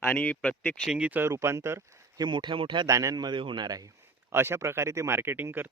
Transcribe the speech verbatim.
आणि प्रत्येक शेंगीचं रूपांतर हे मोठ्या मोठ्या दाण्यांमध्ये होणार आहे. अशा प्रकारे ते मार्केटिंग करतात.